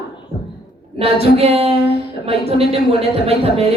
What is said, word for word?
na njuge maitũ nĩ ndĩmuonete maita merĩ